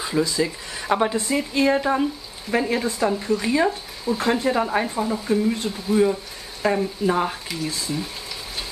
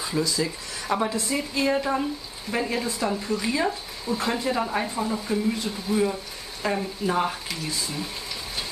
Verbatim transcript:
flüssig. Aber das seht ihr dann, wenn ihr das dann püriert, und könnt ihr dann einfach noch Gemüsebrühe ähm, nachgießen.